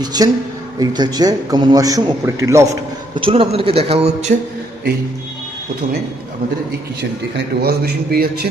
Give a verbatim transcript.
Kitchen, এইটা হচ্ছে common washroom, ওপর একটি লফট। তো চলুন আপনাদেরকে দেখা হচ্ছে এই প্রথমে আপনাদের এই কিচেনটি। এখানে একটা ওয়াশ বেসিন পেয়ে যাচ্ছেন।